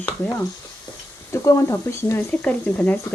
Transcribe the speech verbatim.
고요. 뚜껑을 덮으시면 색깔이 좀 변할 수가